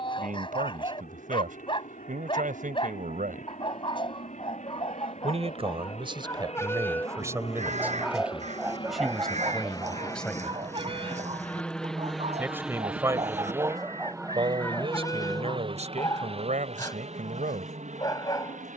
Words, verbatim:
being parties to the theft, in which I think they were right. When he had gone, Missus Pett remained for some minutes thinking. She was aflame with excitement. Next came a fight with a wolf. Following this came a narrow escape from a rattlesnake in the road.